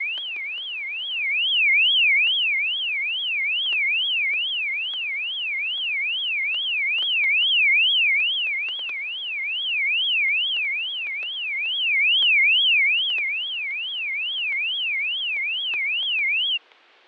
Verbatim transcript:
(no speech)